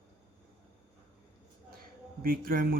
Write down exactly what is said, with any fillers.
বিক্রয় মূল্য